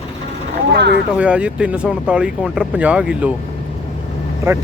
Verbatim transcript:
ਆਪਣਾ weight ਹੋਇਆ ਜੀ ਤਿੰਨ सौ उनताली ਕੁਇੰਟਲ ਪੰਜਾਹ किलो।